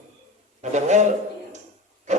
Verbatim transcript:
Padahal